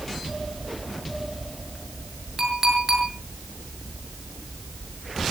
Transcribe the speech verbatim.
(no speech)